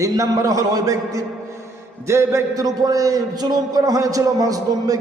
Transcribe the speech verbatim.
তিন নম্বরে হলো ওই ব্যক্তি যে ব্যক্তির উপরে জুলুম করা হয়েছিল, মাজলুম